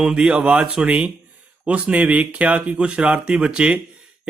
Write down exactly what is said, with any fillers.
ਦੀ ਆਵਾਜ਼ ਸੁਣੀ। ਉਸ ਨੇ ਵੇਖਿਆ ਕਿ ਕੁਝ ਸ਼ਰਾਰਤੀ ਬੱਚੇ